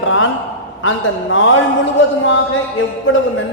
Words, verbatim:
அந்த நாள் முழுவதுமாக எவ்வளவு